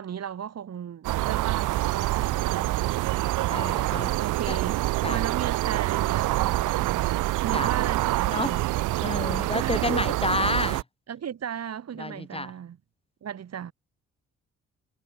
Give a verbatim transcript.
ตอนนี้เราก็คงเลิกบ้านโอเคมาน้องเมียแชร์มีว่าอะไรต่อเนาะเออแล้วคุยกันใหม่จ้าโอเคจ้าคุยกันใหม่จ้าสวัสดีจ้า